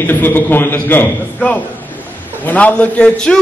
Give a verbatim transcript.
To flip a coin, let's go. Let's go. When I look at you.